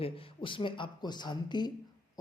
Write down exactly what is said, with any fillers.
उसमें आपको शांति